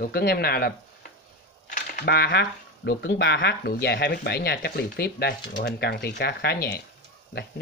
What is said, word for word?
Độ cứng em nào là ba H, độ cứng ba H, độ dài hai mét bảy nha, chất liệu tiếp. Đây, độ hình cần thì khá khá nhẹ. Đây.